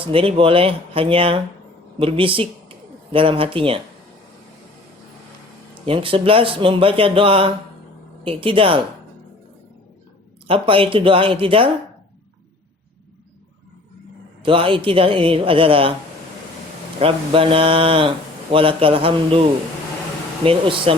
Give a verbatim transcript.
sendiri boleh hanya berbisik dalam hatinya. Yang kesebelas, membaca doa iktidal. Apa itu doa iktidal? Doa iktidal ini adalah Rabbana walakal hamdu mil'us